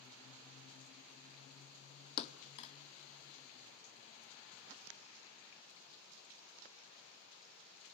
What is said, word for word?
(no speech)